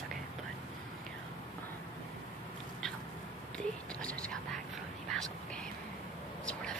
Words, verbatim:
Okay, but um, they just got back from the basketball game, sort of.